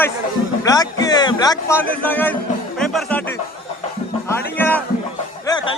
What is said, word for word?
Black Black Panther guys, paper shot.